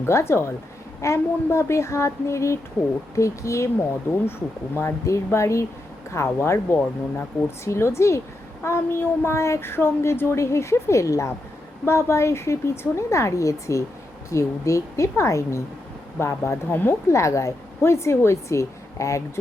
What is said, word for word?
গঙ্গা জল এমনভাবে হাত নেড়ে ঠোঁট ঠেকিয়ে মদন সুকুমারদের বাড়ির খাওয়ার বর্ণনা করছিল যে আমি ও মা একসঙ্গে জোরে হেসে ফেললাম। বাবা এসে পিছনে দাঁড়িয়েছে, কেউ দেখতে পায়নি। বাবা ধমক লাগায়, হয়েছে হয়েছে, একজন